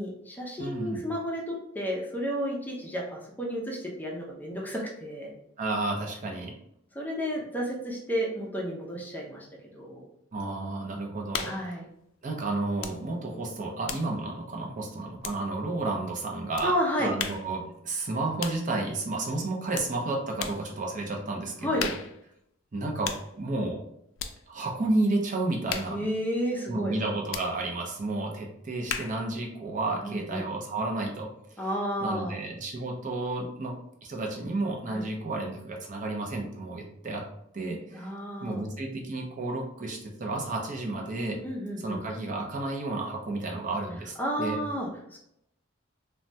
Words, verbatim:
写真スマホで撮って、それをいちいちじゃあパソコンに移してってやるのがめんどくさくて。ああ、確かに。それで挫折して元に戻しちゃいましたけど。ああ、なるほど。はい。なんかあの、元ホスト、あ、今もなのかな、ホストなのかな、あの、ローランドさんああ、が、あはい。の、スマホ自体、ま、そもそも彼スマホだったかどうかちょっと忘れちゃったんですけど、はい。なんかもう、箱に入れちゃうみたいなええ、すのをごい。見たことがあります。もう徹底して何時以降は携帯うんうん。を触らないと。なのああ。で、仕事の人たちにも何時以降は連絡が繋がりませんとも言ってあって、もうああ。物理的にこうロックして、例えば朝はちじまで、うんうんそのうん。鍵が開かないような箱みたいのがあるんですって。ああ。